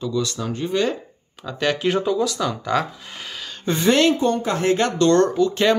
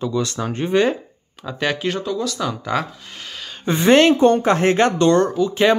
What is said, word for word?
Tô gostando de ver. Até aqui já tô gostando, tá? Vem com o carregador, o que é